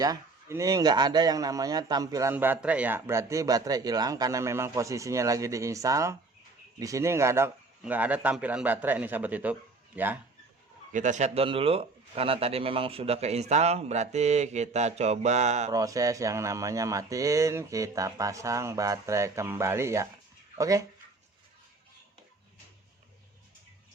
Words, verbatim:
Ya, ini nggak ada yang namanya tampilan baterai ya, berarti baterai hilang karena memang posisinya lagi diinstal. Di sini nggak ada nggak ada tampilan baterai ini sahabat YouTube ya. Kita shutdown dulu karena tadi memang sudah keinstal, berarti kita coba proses yang namanya matiin, kita pasang baterai kembali ya. Oke.